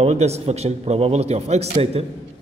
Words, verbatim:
Probability density function, probability of x theta